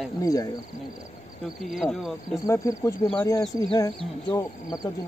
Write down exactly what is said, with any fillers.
नहीं जाएगा, नहीं जाएगा, क्योंकि ये हाँ, जो इसमें फिर कुछ बीमारियां ऐसी हैं जो मतलब